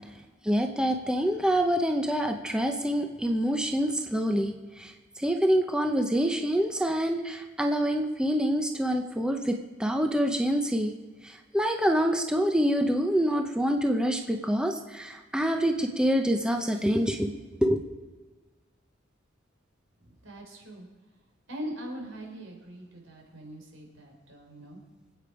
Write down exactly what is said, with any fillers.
Yet, I think I would enjoy addressing emotions slowly, savoring conversations and allowing feelings to unfold without urgency. Like a long story, you do not want to rush because every detail deserves attention. That's true. And I would highly agree to that when you say that, uh, you know.